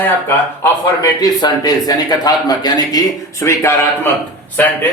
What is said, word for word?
आपका affirmative sentence यानी कथात्मक यानी कि स्वीकारात्मक सेंटेंस।